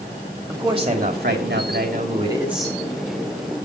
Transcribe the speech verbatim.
Of course I'm not frightened now that I know who it is.